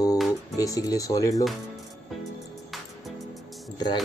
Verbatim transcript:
तो basically solid लो, drag